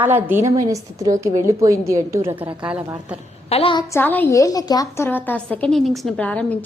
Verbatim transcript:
చాలా దీనమైన స్థితిలోకి వెళ్లిపోయింది అంటూ రకరకాల వార్తలు. అలా చాలా ఏళ్ల గ్యాప్ తర్వాత సెకండ్ ఇన్నింగ్స్ ని ప్రారంభించి